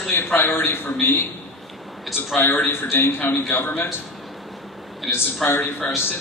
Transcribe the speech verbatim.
a priority for me, it's a priority for Dane County government, and it's a priority for our city.